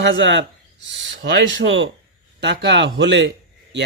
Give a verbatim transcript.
হাজার ছয়শো টাকা হলে